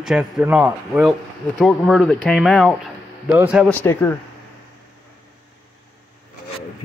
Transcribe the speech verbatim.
chance they're not. Well, the torque converter that came out does have a sticker.